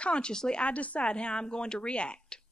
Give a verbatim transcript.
consciously I decide how I'm going to react.